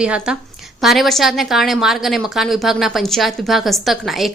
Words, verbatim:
હતા. ભારે વરસાદને કારણે માર્ગ અને મકાન વિભાગના પંચાયત વિભાગ હસ્તકના એક